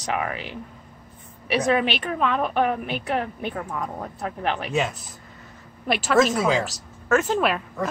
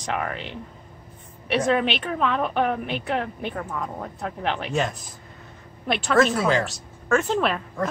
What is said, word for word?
Sorry. Is right. there a maker model? Uh, make a maker model. I'm talking about like yes, like talking earthenware. Cars. Earthenware. Earthenware.